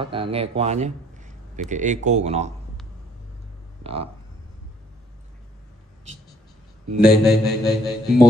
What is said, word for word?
À, nghe qua nhé về cái eco của nó đó. Này này này này một